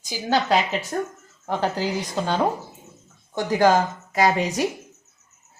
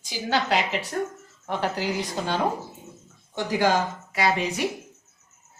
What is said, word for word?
చిన్న ప్యాకెట్స్ ఒక త్రీ తీసుకున్నాను. కొద్దిగా క్యాబేజీ,